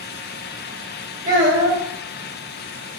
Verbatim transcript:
two,